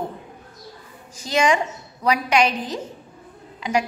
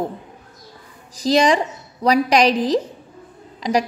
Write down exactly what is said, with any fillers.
Here one tidy and the